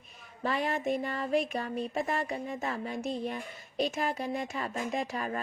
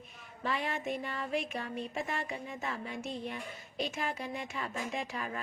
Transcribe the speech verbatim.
မာယာသေနာဝိဂာမိပတကနတမန္တိယံဣထာကနထဗန္တထရာ